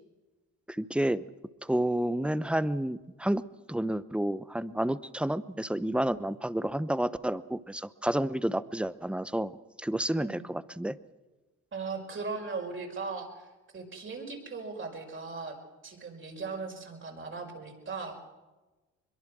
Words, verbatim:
그게 보통은 한 한국 돈으로 한 만 오천 원에서 이만 원 안팎으로 한다고 하더라고. 그래서 가성비도 나쁘지 않아서 그거 쓰면 될 것 같은데. 아, 그러면 우리가 그 비행기 표가 내가 지금 얘기하면서 잠깐 알아보니까